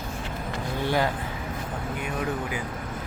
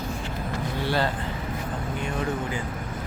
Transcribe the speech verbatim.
നല്ല ഭംഗിയോട് കൂടിയാണ്.